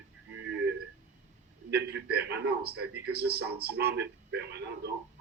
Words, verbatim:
plus, n'est plus permanent, c'est-à-dire que ce sentiment n'est plus permanent. Donc,